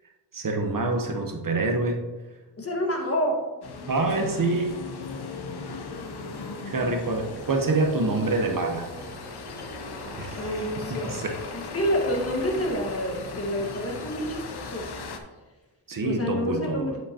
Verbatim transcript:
Ser un mago, ser un superhéroe. Ser un mago. Ay, sí. Harry, ¿cuál, cuál sería tu nombre de maga? Ay, no No sé. sé. Es que los nombres de la, de la autora están muy chistosos. O Sí, sea, no sé el Dumbledore. nombre.